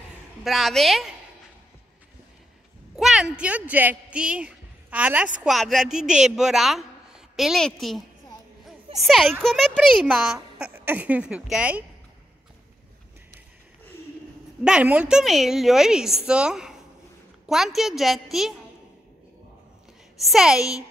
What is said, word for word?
Brave! Quanti oggetti ha la squadra di Deborah e Leti? Sei come prima! Ok? Dai, molto meglio, hai visto? Quanti oggetti? Sei.